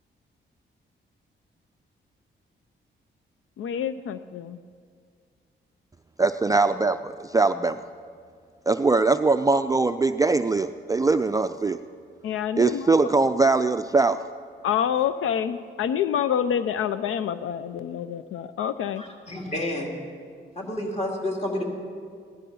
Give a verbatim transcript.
Where is Huntsville? That's in Alabama. It's Alabama. That's where that's where Mongo and Big Game live. They live in Huntsville. Yeah. It's Silicon Valley of the South. Oh, okay. I knew Mongo lived in Alabama, but I didn't know that part. Okay. And I believe Huntsville's gonna be the